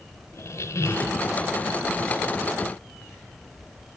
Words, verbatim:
(no speech)